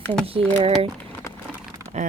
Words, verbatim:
in here.